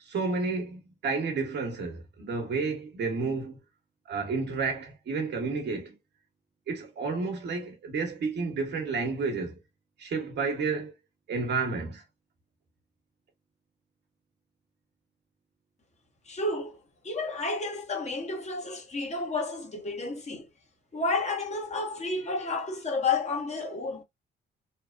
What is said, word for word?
So many tiny differences, the way they move, uh, interact, even communicate. It's almost like they are speaking different languages shaped by their environments. True, even I guess the main difference is freedom versus dependency. Wild animals are free but have to survive on their own.